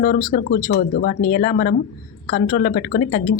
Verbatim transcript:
నోరు మూసుకొని కూర్చోవద్దు. వాటిని ఎలా మనం కంట్రోల్లో పెట్టుకొని తగ్గించు